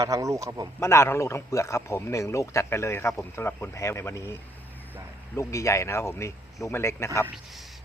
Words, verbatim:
ทั้งลูกครับผมมะนาวทั้งลูกทั้งเปลือกครับผมหนึ่งลูกจัดไปเลยครับผมสำหรับคนแพ้ในวันนี้ลูกใหญ่ๆนะครับผมนี่ลูกไม่เล็กนะครับ